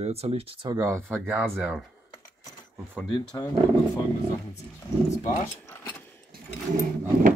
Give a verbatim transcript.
Jetzt Licht zur Vergaser. Und von den Teilen kommen folgende Sachen ins Bad.